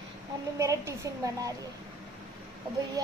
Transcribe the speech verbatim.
Mummy मेरा tiffin बना रही है। तो भैया